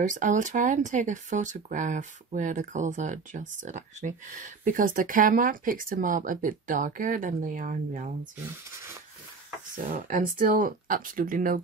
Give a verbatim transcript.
I will try and take a photograph where the colors are adjusted actually, because the camera picks them up a bit darker than they are in reality. So, and still absolutely no